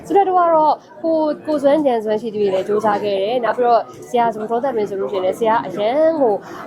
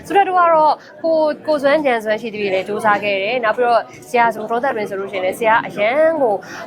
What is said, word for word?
ဆိုတော့ကတော့ကိုကိုစွမ်းကြံစွမ်းရှိသူတွေလည်းစူးစမ်းခဲ့တယ်နောက်ပြီးတော့ဆရာဆိုတော့တဲ့တွင်ဆိုလို့ရှိရင်လည်းဆရာအရန်ကို